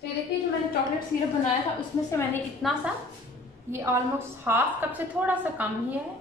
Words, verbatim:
ये देखिए जो मैंने चॉकलेट सिरप बनाया था उसमें से मैंने इतना सा, ये ऑलमोस्ट हाफ कप से थोड़ा सा कम ही है,